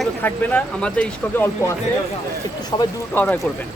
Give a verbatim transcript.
থাকবে না, আমাদের স্টকে অল্প আছে, একটু সবাই দ্রুত অর্ডার করবেন।